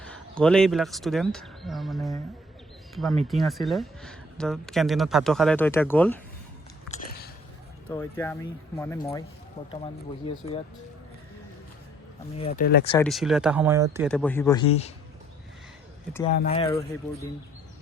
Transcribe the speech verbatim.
গ'ল এইবিলাক ষ্টুডেণ্ট মানে কিবা মিটিং আছিলে কেণ্টিনত ভাতো খালে তো এতিয়া গ'ল তো এতিয়া আমি মানে মই বৰ্তমান বহি আছোঁ ইয়াত আমি ইয়াতে লেকচাৰ দিছিলোঁ এটা সময়ত ইয়াতে বহি বহি এতিয়া নাই আৰু সেইবোৰ দিন